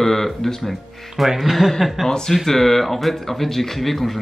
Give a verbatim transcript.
euh, deux semaines. Ouais. Ensuite, euh, en fait, en fait j'écrivais quand je